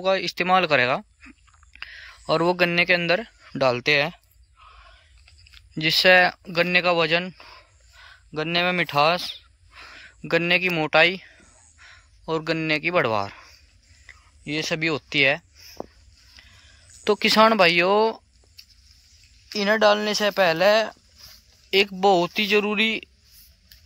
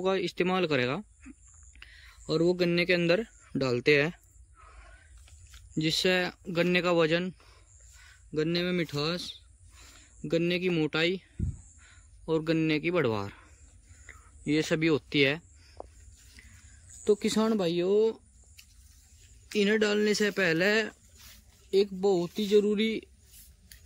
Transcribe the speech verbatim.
का इस्तेमाल करेगा और वो गन्ने के अंदर डालते हैं, जिससे गन्ने का वजन, गन्ने में मिठास, गन्ने की मोटाई और गन्ने की बढ़वार ये सभी होती है। तो किसान भाइयों, इन्हें डालने से पहले एक बहुत ही ज़रूरी